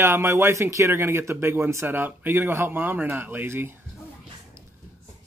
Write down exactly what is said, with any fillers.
Uh, my wife and kid are going to get the big one set up. Are you going to go help Mom or not, lazy?